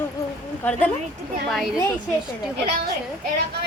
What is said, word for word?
করে দেন বাইরে তো বৃষ্টি হচ্ছে।